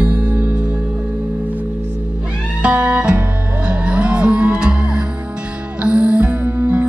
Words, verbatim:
(no speech)